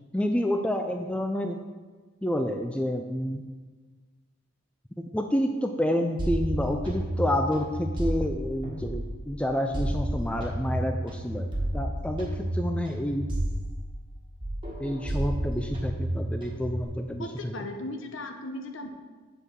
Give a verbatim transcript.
Maybe ওটা এক ধরনের কি বলে যে উম, অতিরিক্ত প্যারেন্টিং বা অতিরিক্ত আদর থেকে আহ, যে- যারা যে সমস্ত মার- মায়েরা করছিল আর কি, তা- তাদের ক্ষেত্রে মনে হয় এই এই স্বভাবটা বেশি থাকে, তাদের এই প্রবণতাটা বেশি হতে থাকে। পারে। তুমি যেটা তুমি যেটা